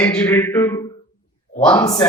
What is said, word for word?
changed it to one seventy.